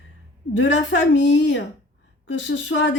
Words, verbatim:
de la famille, que ce soit